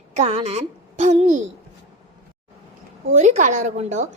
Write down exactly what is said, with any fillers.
കാണാൻ ഭംഗി. ഒരു കളർ കൊണ്ടോ